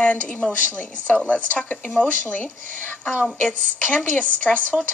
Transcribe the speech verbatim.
and emotionally. So let's talk emotionally. Um, it can be a stressful time.